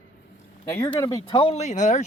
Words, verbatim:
Now you're going to be totally, now there's